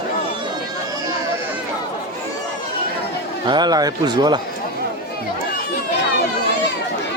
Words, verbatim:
Ah, la réponse, voilà.